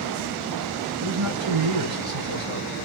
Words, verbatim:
It was not two years.